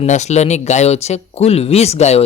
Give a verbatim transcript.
નસ્લની ગાયો છે. કુલ વીસ ગાયો